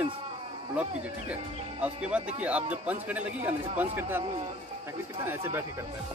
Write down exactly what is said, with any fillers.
Block कीजिए, ठीक है। और उसके बाद देखिए आप जब पंच करने लगेगा ना, जैसे पंच करता है आदमी, ऐसे बैठ के करता है।